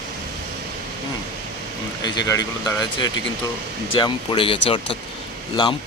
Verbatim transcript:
হুম এই যে গাড়িগুলো দাঁড়াচ্ছে এটি কিন্তু জ্যাম পড়ে গেছে, অর্থাৎ লাম্প